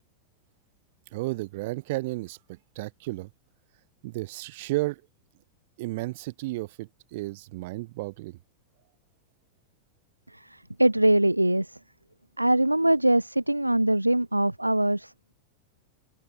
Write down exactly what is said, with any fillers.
Oh, the Grand Canyon is spectacular. The sheer immensity of it is mind boggling. It really is. I remember just sitting on the rim of hours